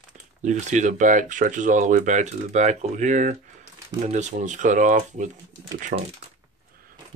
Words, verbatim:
You can see the back stretches all the way back to the back over here, and then this one is cut off with the trunk.